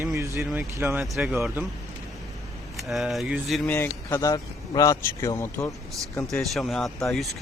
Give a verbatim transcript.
yüz yirmi kilometre gördüm. yüz yirmiye kadar rahat çıkıyor motor. Sıkıntı yaşamıyor. Hatta yüz